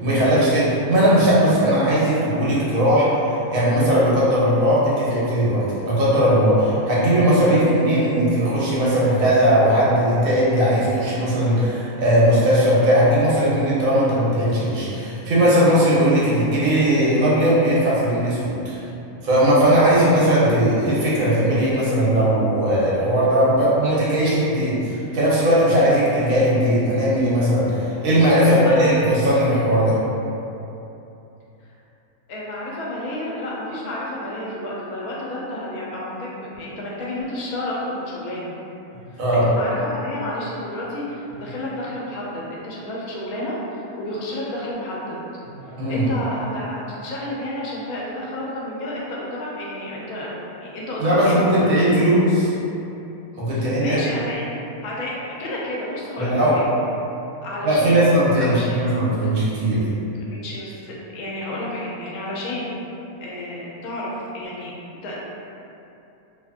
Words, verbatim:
ما يخليكش ما انا مش بص انا عايزك تقولي اقتراح. يعني مثلا لا قدر الله انت تعبتي دلوقتي لا قدر الله هتجيبي مصاريف منين انك تخشي مثلا كذا او حد تعب عايز يخش مثلا آه مستشفى بتاع هتجيب مصاريف منين طالما انت ما بتعيشش. في مثلا مصري يقول لك الجنيه الابيض بينفع في الجنيه الاسود. فانا عايز مثلا ايه الفكره تعملي ايه مثلا لو الحوار ده وما تلجايش للدين في نفس الوقت مش عايزك تلجاي للدين هنعمل ايه مثلا؟ ايه المعرفه الماليه اللي توصلنا للحوار ده؟ آه، معرفة مالية؟ لا، مفيش معرفة مالية في الوقت ده. الوقت ده انت هتبقى محتاج، انت محتاج ان انت تشتغل اكتر من شغلانة. لكن اه معرفة مالية، معلش، انت دلوقتي داخلك دخل محدد، انت شغال في شغلانة وبيخش لك دخل محدد. انت امم هت- هتتشقلب يعني عشان ت- تدخل اكتر من كده. انت قدامك يعني انت انت لا قدامك بس ايه؟ ممكن تعين فلوس ممكن تعين ماشي، يعني هتعين هتعين كده كده. بص هقولك على حاجة. الاول. لا في علشان ناس ما بتعينش في علشان ناس ما بتعينش كتير. ماشي، بس يعني هقولك حاجة. يعني علشان آه تعرف يعني